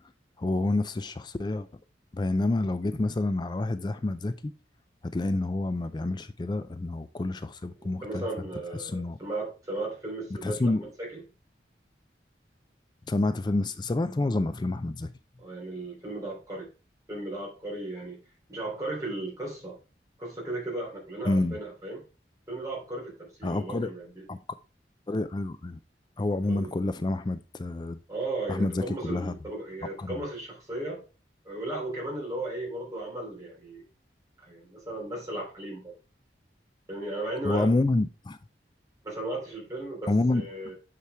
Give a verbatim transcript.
هو هو نفس الشخصية. بينما لو جيت مثلا على واحد زي أحمد زكي، هتلاقي إن هو ما بيعملش كده، إنه كل شخصية بتكون انت مختلفة. مثلا أنت بتحس آه، إنه سمعت سمعت فيلم السادات بتحس إنه لاحمد زكي؟ سمعت فيلم سمعت معظم أفلام أحمد زكي. آه، يعني الفيلم ده عبقري. الفيلم ده عبقري يعني. مش عبقري في القصه. القصه كده كده احنا كلنا امم عارفينها، فاهم؟ الفيلم ده عبقري في التمثيل اللي هو عبقري. كان بيديه. عبقري. أيوه أيوه. هو عموما كل أفلام أحمد اه يعني أحمد زكي تقمص كلها ال... يعني عبقرية. تقمص الشخصيه. ولا وكمان اللي هو ايه برضه عمل يعني. يعني مثلا مثل عبد الحليم برضه. يعني انا مع اني هو ما عموما ما سمعتش الفيلم بس عموما آه،